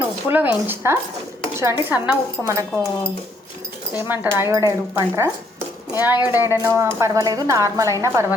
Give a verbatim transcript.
ఉప్పులో వేయించుతా. చూడండి, సన్న ఉప్పు మనకు ఏమంటారు, అయోడైడ్ ఉప్పు అంటారా? ఏ అయోడైడ్ అయినా పర్వాలేదు, నార్మల్ అయినా పర్వాలేదు.